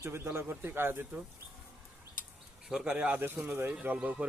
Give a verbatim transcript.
বিশ্ববিদ্যালয় কর্তৃক আয়োজিত সরকারি আদেশ অনুযায়ী জলবায়ু